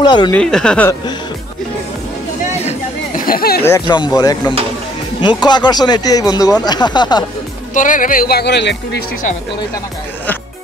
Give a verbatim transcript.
এক নম্বর এক নম্বর মুখ্য আকর্ষণ এটাই বন্ধুগণ। তোরে রে উবা করে টুরিস্ট হিসাবে তোরই টানা খায়।